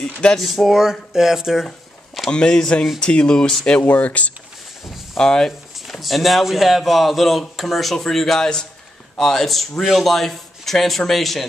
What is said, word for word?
that's before, after. Amazing T-Loose. It works. Alright. And now we have a little commercial for you guys. Uh, it's real life transformation.